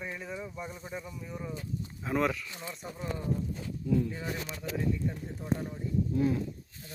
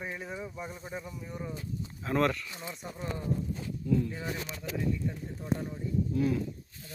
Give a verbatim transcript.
ಹೇಳಿದರು ಬಾಗಲಕೋಟೆ ನಮ್ಮ ಇವರು ಅನ್ವರ್ ಅನ್ವರ್ ಸಾಬ್ರು ಡೆಲಿವರಿ ಮಾಡ್ತಾ ಇದ್ದಾರೆ ಇಲ್ಲಿ ಕಂತಿ ತೋಟ ನೋಡಿ.